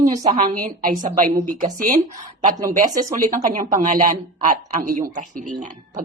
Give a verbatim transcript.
nyo sa hangin ay sabay mo bigkasin, tatlong beses ulit ang kanyang pangalan at ang iyong kahilingan. Pag